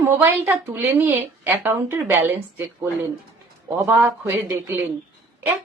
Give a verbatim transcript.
মোবাইলটা তুলে নিয়ে অ্যাকাউন্টের ব্যালেন্স চেক করলেন। অবাক হয়ে দেখলেন এক